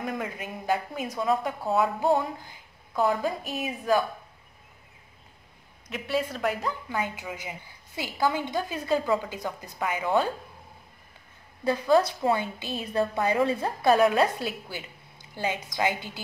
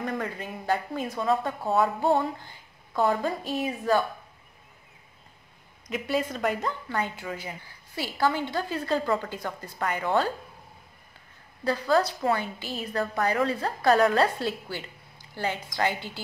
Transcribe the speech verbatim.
membered ring. That means one of the carbon carbon is uh, replaced by the nitrogen. See, coming to the physical properties of this pyrrole. The first point is the pyrrole is a colorless liquid. Let's write it